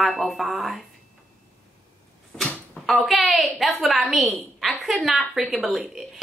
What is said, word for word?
five oh five. Okay, that's what I mean. I could not freaking believe it.